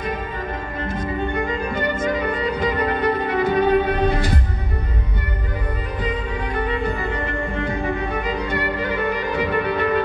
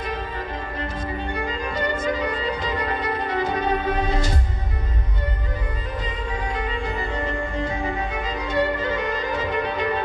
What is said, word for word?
(no speech)